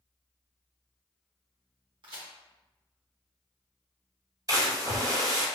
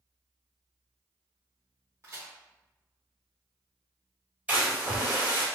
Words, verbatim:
(no speech)